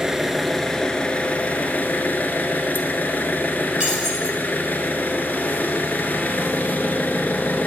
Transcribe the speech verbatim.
(no speech)